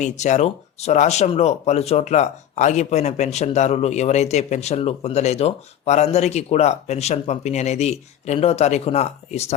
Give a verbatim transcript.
ఇచ్చారు. సో రాష్ట్రంలో పలు చోట్ల ఆగిపోయిన పెన్షన్దారులు ఎవరైతే పెన్షన్లు పొందలేదో వారందరికీ కూడా పెన్షన్ పంపిణీ అనేది రెండో తారీఖున ఇస్తారు.